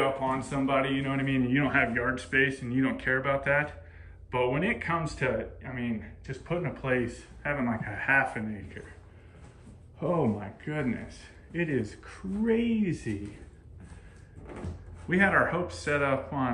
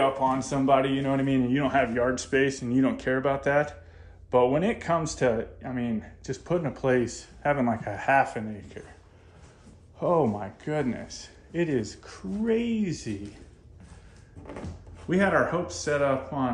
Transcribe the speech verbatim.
up on somebody, you know what I mean? You don't have yard space and you don't care about that. But when it comes to, I mean, just putting a place, having like a half an acre, oh my goodness, it is crazy. We had our hopes set up on